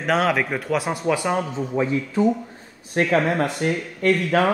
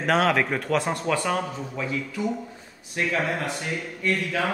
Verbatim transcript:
Maintenant, avec le trois cent soixante, vous voyez tout. C'est quand même assez évident.